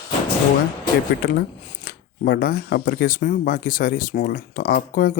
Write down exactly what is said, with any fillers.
वो है कैपिटल है, बड़ा है अपर केस में, बाकी सारी स्मॉल है। तो आपको